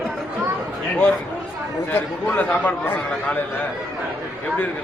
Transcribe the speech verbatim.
ஸ்கூல்ல சாப்பாடு போடுறாங்களா காலையில எப்படி இருக்கு?